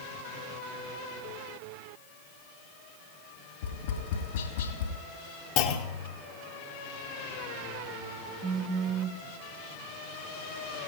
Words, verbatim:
(no speech)